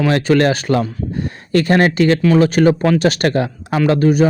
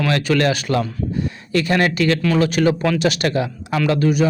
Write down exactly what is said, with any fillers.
সময়ে চলে আসলাম। এখানে টিকিট মূল্য ছিল পঞ্চাশ টাকা। আমরা দুজন